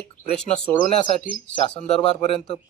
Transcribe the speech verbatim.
प्रश्न सोडवण्यासाठी शासन दरबारपर्यंत